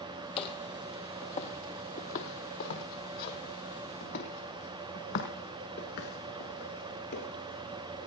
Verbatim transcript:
(no speech)